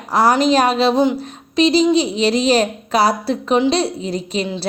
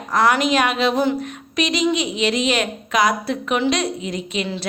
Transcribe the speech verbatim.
ஆணியாகவும் பிடுங்கி எறிய காத்து கொண்டு இருக்கின்றார்.